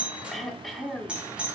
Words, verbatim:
(no speech)